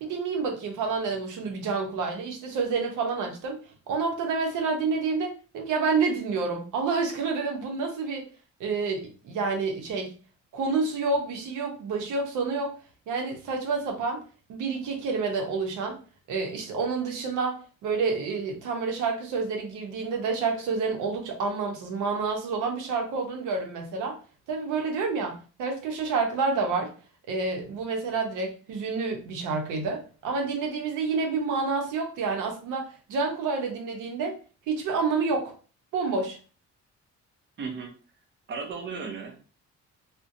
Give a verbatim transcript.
Bir dinleyeyim bakayım falan dedim şunu bir can kulağıyla. İşte sözlerini falan açtım. O noktada mesela dinlediğimde dedim ki ya ben ne dinliyorum? Allah aşkına dedim bu nasıl bir e, yani şey konusu yok, bir şey yok, başı yok, sonu yok. Yani saçma sapan bir iki kelimeden oluşan e, işte onun dışında böyle e, tam böyle şarkı sözleri girdiğinde de şarkı sözlerinin oldukça anlamsız, manasız olan bir şarkı olduğunu gördüm mesela. Tabii böyle diyorum ya ters köşe şarkılar da var. E, bu mesela direkt hüzünlü bir şarkıydı. Ama dinlediğimizde yine bir manası yoktu yani. Aslında can kulağıyla dinlediğinde hiçbir anlamı yok. Bomboş. Hı hı. Arada oluyor öyle.